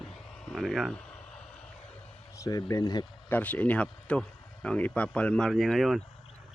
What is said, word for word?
ano yan, seven hectares and a half to ang ipapalmar niya ngayon.